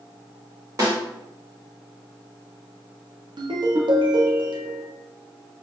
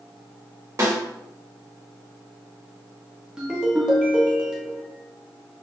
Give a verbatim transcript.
(no speech)